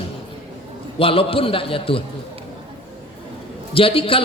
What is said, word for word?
walaupun tidak jatuh. Jadi kalau